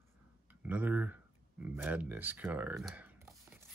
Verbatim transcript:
Another Madness card.